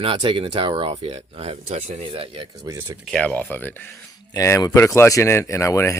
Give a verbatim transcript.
Not taking the tower off yet. I haven't touched any of that yet because we just took the cab off of it. And we put a clutch in it, and I went ahead